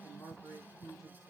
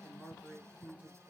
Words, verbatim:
and Margaret Nugent.